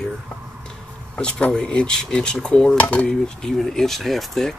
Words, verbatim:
here. That's probably an inch, inch and a quarter, maybe even, even an inch and a half thick.